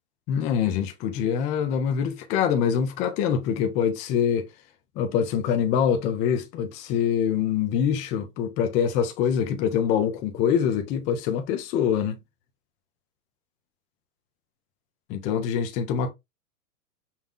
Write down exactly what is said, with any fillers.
É, a gente podia dar uma verificada, mas vamos ficar atento, porque pode ser, ah, pode ser um canibal, talvez, pode ser um bicho, para ter essas coisas aqui, para ter um baú com coisas aqui, pode ser uma pessoa, né? Então a gente tem que tomar.